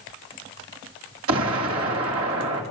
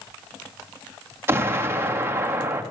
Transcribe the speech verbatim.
(no speech)